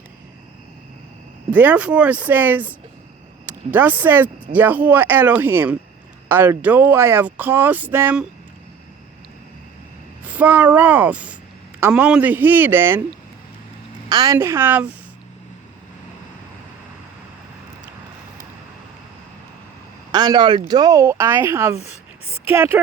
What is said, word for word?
Therefore it says, thus says Yahuwah Elohim, although I have caused them far off among the heathen, and have and although I have scattered